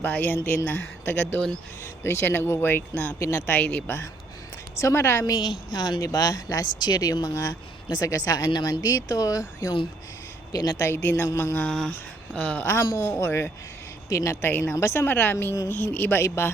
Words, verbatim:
bayan din na taga doon. Doon siya nagwo-work na pinatay, di ba? So marami, um, di ba? Last year yung mga nasagasaan naman dito, yung pinatay din ng mga uh, amo or pinatay ng basta maraming iba-iba